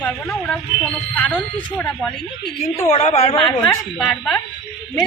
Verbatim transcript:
পারবো না, ওরা কোনো কারণ কিছু ওরা বলেনি, কিন্তু ওরা বারবার বারবার